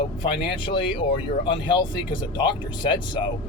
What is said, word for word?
financially or you're unhealthy because the doctor said so,